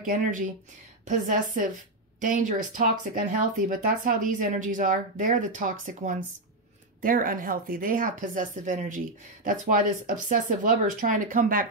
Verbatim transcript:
energy, possessive, dangerous, toxic, unhealthy, but that's how these energies are. They're the toxic ones. They're unhealthy. They have possessive energy. That's why this obsessive lover is trying to come back